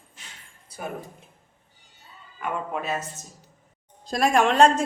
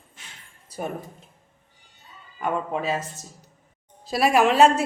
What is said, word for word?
চলো আবার পরে আসছি। শোনা কেমন লাগছে?